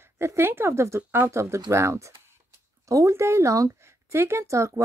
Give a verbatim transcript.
They think out of the, out of the ground all day long, tick and talk